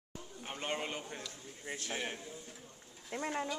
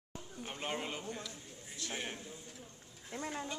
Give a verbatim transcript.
I'm Laura Lopez. Great shit. Dime, Nano.